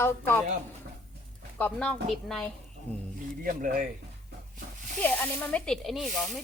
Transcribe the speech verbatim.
เอากรอบกรอบนอกดิบในมีเดียมเลยพี่อันนี้มันไม่ติดไอ้นี่หรอไม่